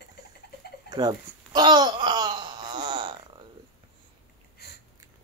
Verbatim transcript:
Grabe. Oh!